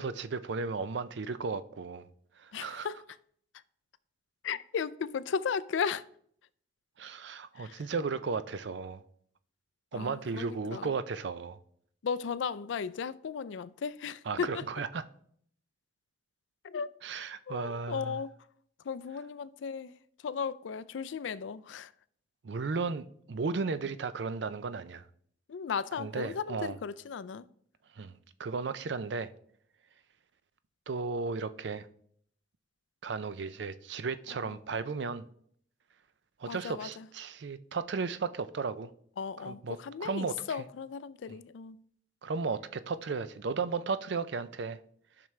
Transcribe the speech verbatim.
저 집에 보내면 엄마한테 이를 것 같고. 여기 뭐 초등학교야? 어, 진짜 그럴 것 같아서. 아, 엄마한테 이러고 울 것 그러니까. 같아서. 너 전화 온다, 이제 학부모님한테? 아, 그런 거야? 와, 어, 그럼 부모님한테 전화 올 거야. 조심해, 너. 물론 모든 애들이 다 그런다는 건 아니야. 응, 맞아. 모든 근데, 사람들이 어, 그렇진 않아. 음, 그건 확실한데, 또 이렇게 간혹 이제 지뢰처럼 밟으면 어쩔 수 맞아, 맞아. 없이 터트릴 수밖에 없더라고. 어, 그럼 어, 뭐, 꼭 한 명 그럼 뭐 있어. 어떡해. 그런 음, 사람들이. 어. 그럼 뭐 어떻게 터트려야지. 너도 한번 터트려, 걔한테.